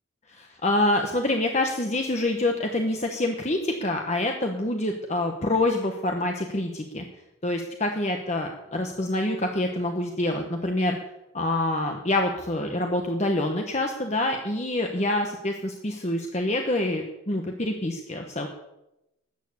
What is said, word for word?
А, смотри, мне кажется, здесь уже идет это не совсем критика, а это будет, а, просьба в формате критики. То есть как я это распознаю и как я это могу сделать. Например, а, я вот, э, работаю удаленно часто, да, и я, соответственно, списываюсь с коллегой, ну, по переписке.